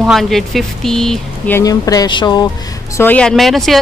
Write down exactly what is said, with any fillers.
two hundred fifty, yan yung presyo. So, ayan, meron sila,